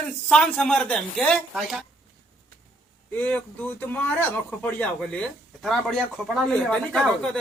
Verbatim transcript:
शान से मार दे हमके काय का एक दो तो मारे हमर खोपड़िया हो गेले इतना बढ़िया खोपड़ा ले ले का